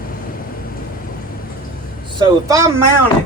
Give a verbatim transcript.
So if I mount it